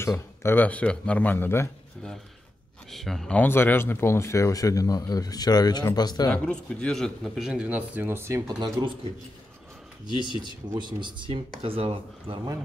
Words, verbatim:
Что, тогда все, нормально, да? Да. Все. А он заряженный полностью, я его сегодня, ну, вчера вечером да. поставил. Нагрузку держит, напряжение двенадцать девяносто семь, под нагрузкой десять восемьдесят семь, сказала, нормально.